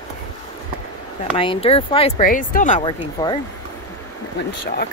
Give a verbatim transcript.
that my Endure fly spray is still not working for. One shock.